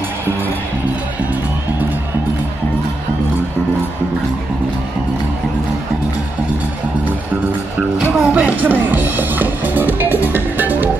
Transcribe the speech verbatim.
Come on back to me.